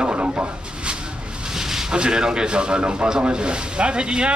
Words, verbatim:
有两包，我一个拢加小块两包送过去。来，提钱啊！